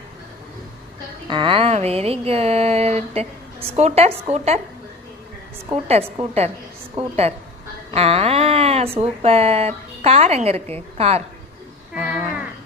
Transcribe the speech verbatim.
Ah, very good. Scooter, scooter. Scooter, scooter, scooter. Ah, super. Car எங்க இருக்கு? Car. Ah.